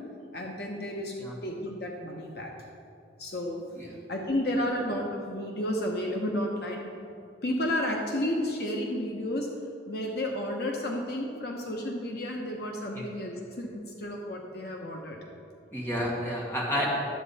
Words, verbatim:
and then there is Yeah. taking that money back. So I think there are a lot of videos available online. People are actually sharing videos where they ordered something from social media and they got Yeah. something else instead of what they have ordered. Yeah, yeah. I, I